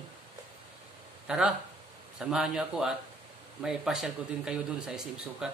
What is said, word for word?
Tara, samahan niyo ako at may pasyal ko din kayo dun sa S M Sukat.